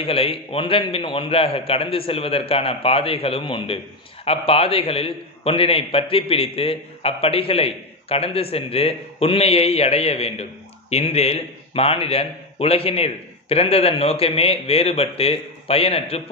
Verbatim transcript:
களை ஒன்றன் பின் ஒன்றாக கடந்து செல்வதற்கான பாதைகளும் உண்டு. அப்பாதைகளில் ஒன்றினை பற்றி பிடித்து அப்படிகளை கடந்து சென்று உண்மையை அடைய வேண்டும். இன்றேல் மானிடன் உலகினில் பிறந்ததன் நோக்கமே வேறுபட்டு பயனற்று